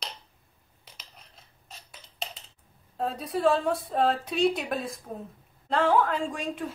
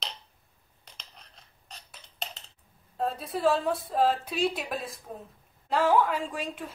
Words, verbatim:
Uh, this is almost uh, three tablespoons. Now I am going to